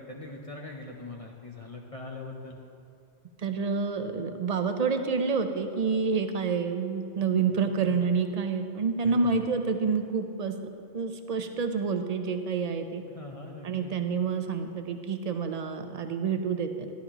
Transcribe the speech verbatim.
त्यांनी विचार काय केला तुम्हाला की झालं कळाल्याबद्दल? तर अ, बाबा थोडे चिडले होते, की हे काय आहे? नवीन प्रकरण आणि काय आहे? पण त्यांना माहिती होतं, की मी खूप असं स्पष्टच बोलते जे काही आहे ते. हां, हां. आणि नक्कीच. त्यांनी मग सांगितलं, की "ठीक आहे, मला आधी भेटू दे त्याला."